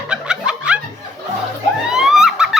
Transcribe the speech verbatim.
(no speech)